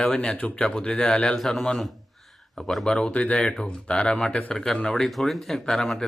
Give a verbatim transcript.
આવે ને ચૂપચાપ ઉતરી જાય. હાલ હાલ સાનું માનું પરબારો ઉતરી જાય હેઠો. તારા માટે સરકાર નવડી થોડી છે, તારા માટે